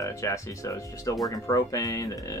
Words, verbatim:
uh, chassis, so it's just still working propane.